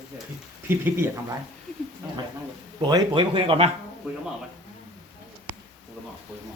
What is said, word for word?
พี่พี่พี่อย่าทำร้ายปุ๋ยปุ๋ยมาคุยกันก่อนมาคุยกับหมอมาคุยกับหมอคุยกับหมอ